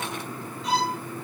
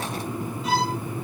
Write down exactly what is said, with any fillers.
(no speech)